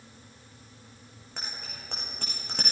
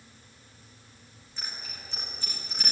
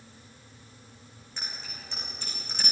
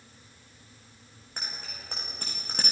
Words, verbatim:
(no speech)